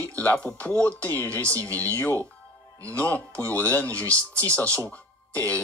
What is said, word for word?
là pour protéger civils yo, non pour rendre justice en son terrain.